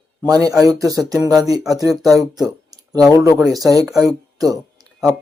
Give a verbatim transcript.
माननीय आयुक्त सत्यम गांधी, अतिरिक्त आयुक्त राहुल रोकडे, सहाय्यक आयुक्त